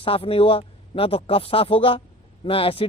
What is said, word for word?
साफ नहीं हुआ, ना तो कफ साफ होगा, ना एसिड